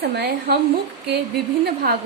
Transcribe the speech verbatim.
समय हम मुख के विभिन्न भागों